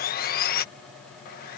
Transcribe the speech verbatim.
(no speech)